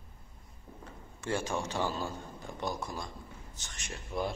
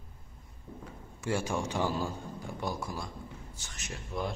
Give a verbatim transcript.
Bu yataq otağından balkona çıxışı var.